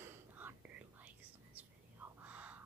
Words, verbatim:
one hundred likes in this video,